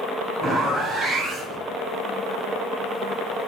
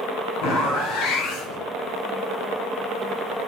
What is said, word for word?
(no speech)